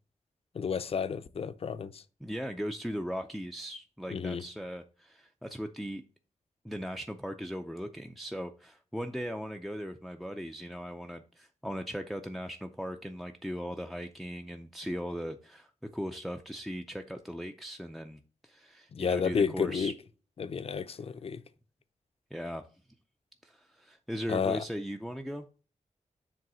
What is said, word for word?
on the west side of the province. Yeah, it goes through the Rockies. Like hmm that's uh that's what the the national park is overlooking. So one day I want to go there with my buddies. You know, I want to I want to check out the national park and like do all the hiking and see all the the cool stuff to see, check out the lakes and then, you Yeah, know, that'd do be the a good course. week. That'd be an excellent week. Yeah. Is there a place Uh, that you'd want to go?